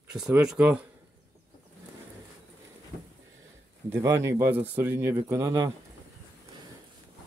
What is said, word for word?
Krzesełeczko. Dywanik bardzo solidnie wykonana.